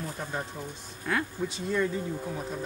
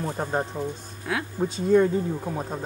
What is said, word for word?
Out of that house? Huh? Which year did you come out of that